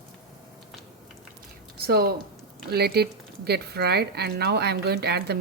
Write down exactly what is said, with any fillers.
So let it get fried, and now I am going to add the